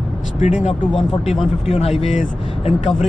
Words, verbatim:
speeding up to one forty, one fifty on highways and covering